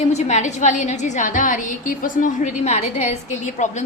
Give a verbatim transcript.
मुझे मैरिज वाली एनर्जी ज़्यादा आ रही है कि पर्सन ऑलरेडी मैरिड है, इसके लिए प्रॉब्लम